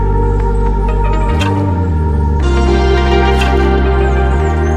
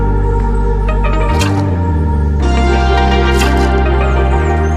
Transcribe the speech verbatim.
(no speech)